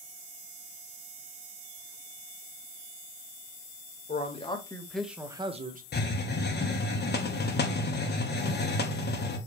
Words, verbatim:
or on the occupational hazards